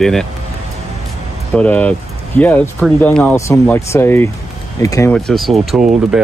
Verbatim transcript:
in it. But uh, yeah, it's pretty dang awesome. Like I say, it came with this little tool to be